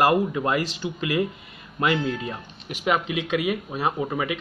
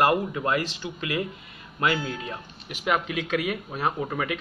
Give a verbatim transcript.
allow device to play my media, इस पर आप क्लिक करिए और यहाँ ऑटोमेटिक